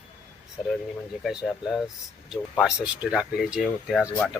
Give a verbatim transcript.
सर्वांनी म्हणजे काय आपला जो पासष्ट दाखले जे होते आज वाटप